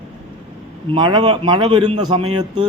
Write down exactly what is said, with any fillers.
മഴ മഴ വരുന്ന സമയത്ത്